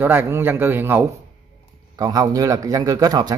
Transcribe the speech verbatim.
Chỗ đây cũng dân cư hiện hữu, còn hầu như là dân cư kết hợp sản